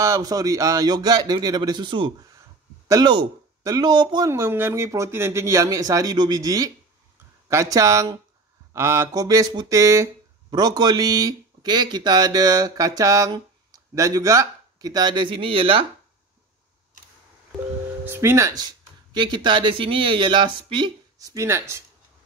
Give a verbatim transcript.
uh, sorry, uh, yogurt daripada, daripada susu. Telur. Telur pun mengandungi protein yang tinggi. Ambil sehari dua biji. Kacang, uh, kobis putih, brokoli. Okey, kita ada kacang dan juga kita ada sini ialah spinach. Okey, kita ada sini ialah spi spinach.